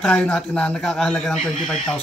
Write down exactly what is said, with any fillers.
Try natin na nakakahalaga ng twenty-five thousand.